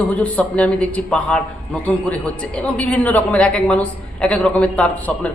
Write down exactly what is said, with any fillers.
হুজুর স্বপ্নে আমি দেখছি পাহাড় নতুন করে হচ্ছে এবং বিভিন্ন রকমের এক এক মানুষ এক এক রকমের তার স্বপ্নের